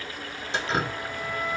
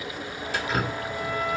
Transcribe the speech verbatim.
(no speech)